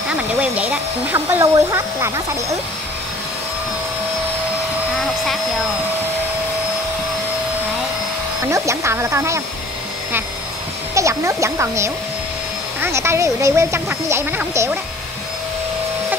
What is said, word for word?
Đó, mình review vậy đó, mình không có lui hết là nó sẽ bị ướt. Đó, hút sát vô. Đấy. Còn nước vẫn còn, bà con thấy không? Nè, cái giọt nước vẫn còn nhiễu. Đó, người ta review chân thật như vậy mà nó không chịu đó.